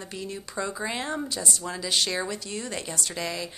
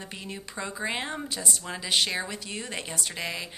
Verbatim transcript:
The Be New program. Just wanted to share with you that yesterday